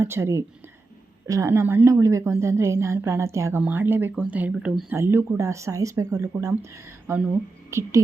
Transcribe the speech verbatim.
ಸರಿ ನಮ್ಮ ಅಣ್ಣ ಉಳಿಬೇಕು ಅಂತಂದರೆ ನಾನು ಪ್ರಾಣ ತ್ಯಾಗ ಮಾಡಲೇಬೇಕು ಅಂತ ಹೇಳಿಬಿಟ್ಟು ಅಲ್ಲೂ ಕೂಡ ಸಾಯಿಸಬೇಕಾದ್ರೂ ಕೂಡ ಅವನು ಕಿಟ್ಟಿ